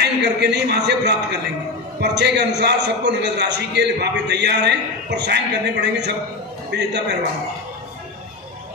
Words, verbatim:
करके नहीं वहां से प्राप्त कर लेंगे। पर्चे के अनुसार सबको नगद राशि के लिफाफे तैयार हैं, पर साइन करने पड़ेंगे सब विजेता पहलवानों।